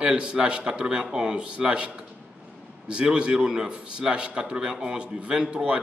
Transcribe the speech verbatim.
L slash quatre-vingt-onze slash zéro zéro neuf slash quatre-vingt-onze du vingt-trois